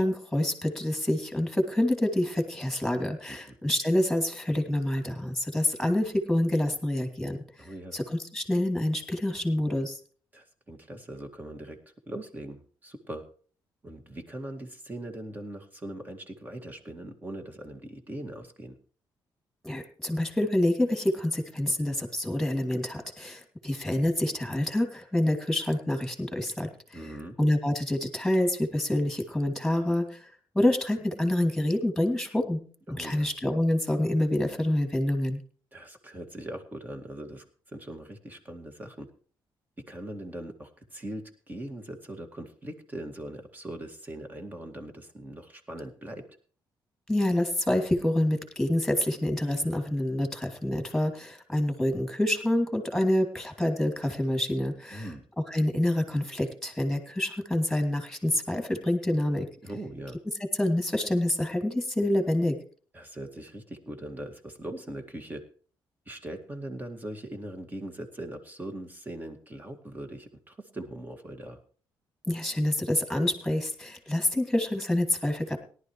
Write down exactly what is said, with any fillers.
Frank räusperte sich und verkündete die Verkehrslage und stelle es als völlig normal dar, sodass alle Figuren gelassen reagieren. Oh ja, So kommst du schnell in einen spielerischen Modus. das klingt klasse. So kann man direkt loslegen. Super. Und wie kann man die Szene denn dann nach so einem Einstieg weiterspinnen, ohne dass einem die Ideen ausgehen? Ja, zum Beispiel überlege, welche Konsequenzen das absurde Element hat. Wie verändert sich der Alltag, wenn der Kühlschrank Nachrichten durchsagt? Mhm. Unerwartete Details wie persönliche Kommentare oder Streit mit anderen Geräten bringen Schwung. Und Oh kleine ja, Störungen sorgen immer wieder für neue Wendungen. das hört sich auch gut an. Also das sind schon mal richtig spannende Sachen. Wie kann man denn dann auch gezielt Gegensätze oder Konflikte in so eine absurde Szene einbauen, damit es noch spannend bleibt? Ja, lass zwei Figuren mit gegensätzlichen Interessen aufeinandertreffen, etwa einen ruhigen Kühlschrank und eine plappernde Kaffeemaschine. Hm. Auch ein innerer Konflikt, wenn der Kühlschrank an seinen Nachrichten zweifelt, bringt Dynamik. Oh ja, Gegensätze und Missverständnisse halten die Szene lebendig. das hört sich richtig gut an. Da ist was los in der Küche. Wie stellt man denn dann solche inneren Gegensätze in absurden Szenen glaubwürdig und trotzdem humorvoll dar? Ja, schön, dass du das ansprichst. Lass den Kühlschrank seine Zweifel